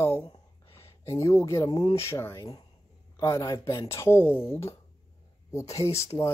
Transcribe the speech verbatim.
and you will get a moonshine, and I've been told will taste like